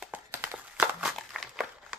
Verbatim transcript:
(no speech)